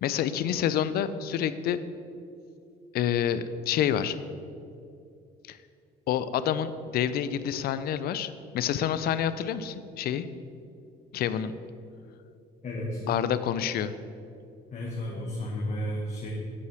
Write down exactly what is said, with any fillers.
Mesela ikinci sezonda sürekli e, şey var. O adamın devreye girdiği sahneler var. Mesela sen o sahneyi hatırlıyor musun? Şeyi, Kevin'in. Evet. Arda konuşuyor. Evet abi, o sahne bayağı şey